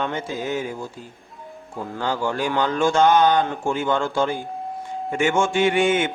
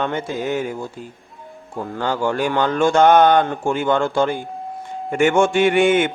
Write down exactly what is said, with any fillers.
নামেতে রেবতী কন্যা গলে মাল্যদান করিবার তরে রেবতীর